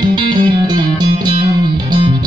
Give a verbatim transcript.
(no speech)